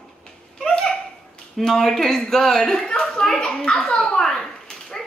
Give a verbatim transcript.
No, it tastes good. Let's go for the other one.